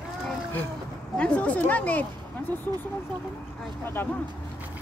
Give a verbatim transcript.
Nang susunod eh. Nang susunod sa akin. Ay, kadama.